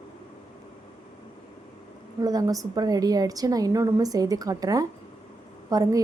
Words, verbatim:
அவ்வளோதாங்க, சூப்பராக ரெடி ஆகிடுச்சு. நான் இன்னொன்றுமே செய்து காட்டுறேன் பாருங்கள்.